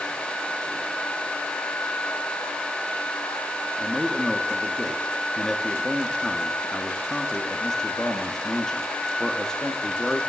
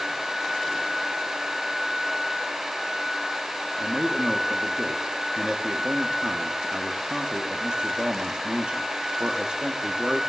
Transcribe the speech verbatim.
I made a note of the date, and at the appointed time I was promptly at Mister Belmont's mansion, where I spent a very